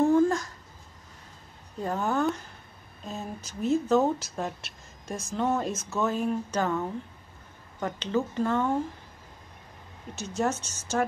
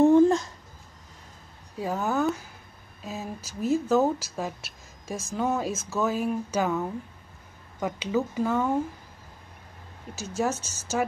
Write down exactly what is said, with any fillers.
Yeah, and we thought that the snow is going down, but look now, it just started.